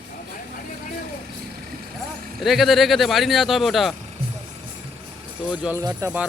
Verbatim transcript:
রেখে দে রেখে দে বাড়ি নিয়ে যেতে হবে ওটা। তো জলঘাটটা বার